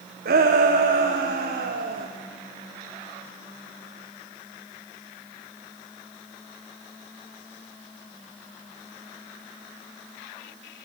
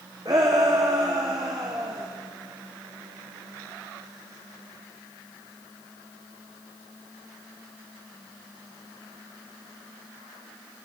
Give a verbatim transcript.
(no speech)